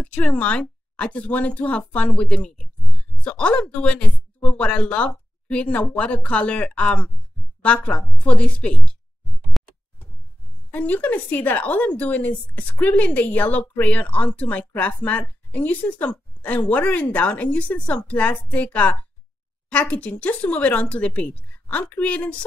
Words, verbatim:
picture in mind. I just wanted to have fun with the mediums. So all I'm doing is doing what I love, creating a watercolor um, background for this page. And you're going to see that all I'm doing is scribbling the yellow crayon onto my craft mat and using some, and watering down and using some plastic uh, packaging just to move it onto the page. I'm creating